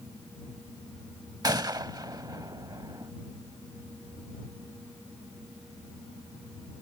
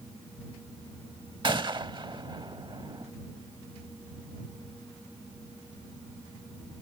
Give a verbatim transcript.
(no speech)